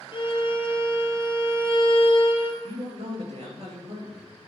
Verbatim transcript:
You don't know that the I'm having fun.